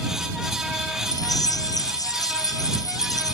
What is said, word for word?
(no speech)